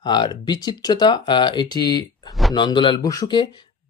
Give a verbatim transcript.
আর বিচিত্রতা এটি নন্দলাল বসুকে